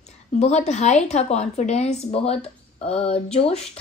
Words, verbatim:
बहुत हाई था कॉन्फिडेंस, बहुत जोश